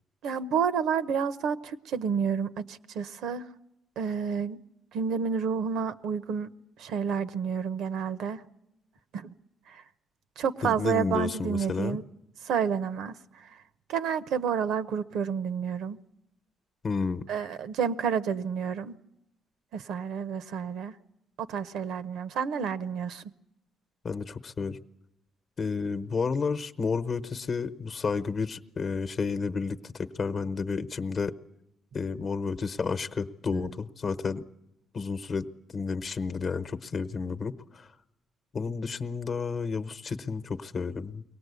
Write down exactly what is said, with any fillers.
Ya bu aralar biraz daha Türkçe dinliyorum açıkçası. Ee, Gündemin ruhuna uygun şeyler dinliyorum genelde. Çok fazla Ne yabancı dinliyorsun mesela? dinlediğim söylenemez. Genellikle bu aralar grup yorum dinliyorum. Hmm. Ee, Cem Karaca dinliyorum. Vesaire vesaire. O tarz şeyler dinliyorum. Sen neler dinliyorsun? Ben de çok severim. Ee, bu aralar Mor ve Ötesi bu saygı bir e, şeyle birlikte tekrar bende bir içimde e, Mor ve Ötesi aşkı doğdu. Zaten uzun süre dinlemişimdir, yani çok sevdiğim bir grup. Onun dışında Yavuz Çetin çok severim.